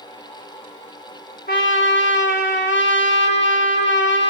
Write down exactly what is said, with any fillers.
(no speech)